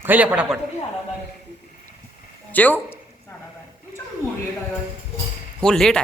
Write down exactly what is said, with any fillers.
ખાઈ લે ફટાફટ જેવું હું લેટ